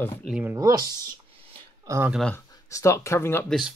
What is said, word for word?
of Leman Russ. I'm going to start covering up this